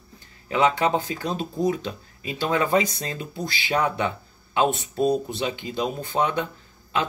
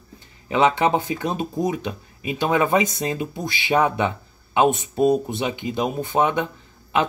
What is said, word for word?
ela acaba ficando curta. Então ela vai sendo puxada aos poucos aqui da almofada